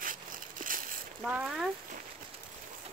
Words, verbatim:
Ma?